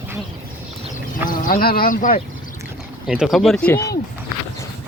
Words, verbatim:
આના રામભાઈ એ તો ખબર છે